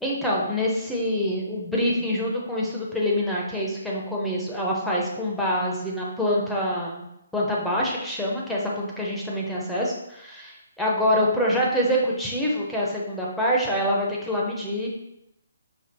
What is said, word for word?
Então, nesse o briefing junto com o estudo preliminar, que é isso que é no começo, ela faz com base na planta planta baixa, que chama, que é essa planta que a gente também tem acesso. Agora, o projeto executivo, que é a segunda parte, aí ela vai ter que ir lá medir